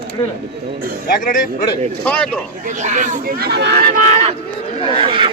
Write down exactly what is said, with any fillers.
Back ready? Ready. Fire.